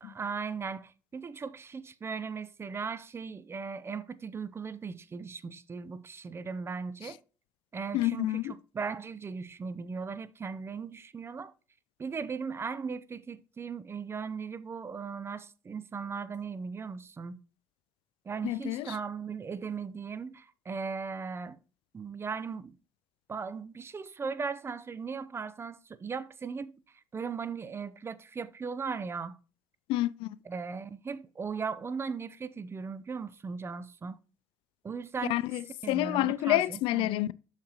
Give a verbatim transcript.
Aynen. Bir de çok hiç böyle mesela şey e, empati duyguları da hiç gelişmiş değil bu kişilerin bence. E, Hı çünkü hı. çok bencilce düşünebiliyorlar. Hep kendilerini düşünüyorlar. Bir de benim en nefret ettiğim e, yönleri bu e, narsist insanlarda ne biliyor musun? Yani hiç Nedir? tahammül edemediğim e, yani ba- bir şey söylersen söyle ne yaparsan sö- yap seni hep böyle manipülatif yapıyorlar ya. Hı hı. Ee, hep o ya ondan nefret ediyorum biliyor musun Cansu? O yüzden hiç Yani seni sevmiyorum bu manipüle tarz etmeleri insanları. mi?